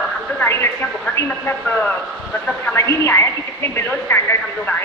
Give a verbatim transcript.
हम तो सारी लड़कियां बहुत ही मतलब मतलब समझ ही नहीं आया कि कितने बिलो स्टैंडर्ड हम लोग आए।